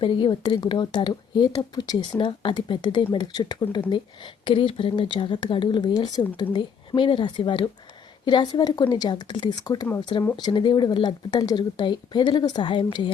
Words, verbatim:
పెరిగి ఒత్తిడి గురవుతారు. ఏ తప్పు చేసినా అది పెద్దదే మెడకు చుట్టుకుంటుంది. కెరీర్ పరంగా జాగ్రత్తగా అడుగులు వేయాల్సి ఉంటుంది. మీనరాశివారు ఈ రాశివారు కొన్ని జాగ్రత్తలు తీసుకోవటం అవసరము. శనిదేవుడి వల్ల అద్భుతాలు జరుగుతాయి. పేదలకు సహాయం చేయాలి.